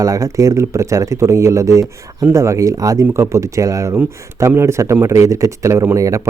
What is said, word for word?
தேர்தல் பிரச்சாரத்தை தொடங்கியுள்ளது. அந்த வகையில் அதிமுக பொதுச் செயலாளரும் தமிழ்நாடு சட்டமன்ற எதிர்க்கட்சித் தலைவருமான எடப்பாடி